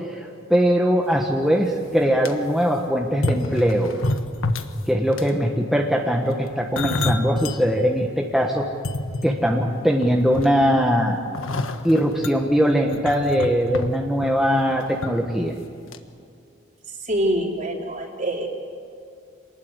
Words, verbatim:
pero a su vez crearon nuevas fuentes de empleo, que es lo que me estoy percatando que está comenzando a suceder en este caso, que estamos teniendo una irrupción violenta de, de una nueva tecnología. Sí, bueno, eh,